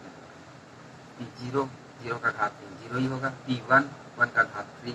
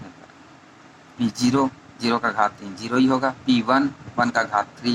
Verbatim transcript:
P zero, zero का घात तीन जीरो ही होगा, पी वन, वन का घात थ्री